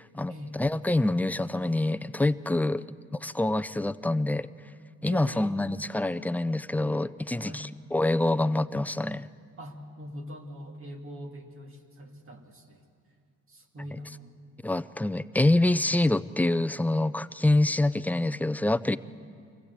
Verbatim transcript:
あの、大学院の入試のために、トイックのスコアが必要だったんで、今はそんなに力入れてないんですけど、一時期結構英語を頑張ってましたね。あ、もうほとんど英語を勉強しされてたんですね。すごいな。要は、多分 エービーシードっていう、その課金しなきゃいけないんですけど、そういうアプリ